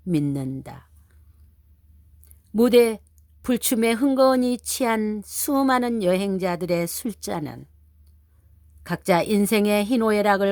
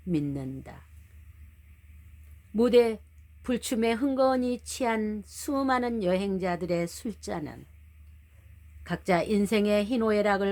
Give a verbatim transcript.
믿는다. 무대 불춤에 흥건히 취한 수많은 여행자들의 술잔은 각자 인생의 희노애락을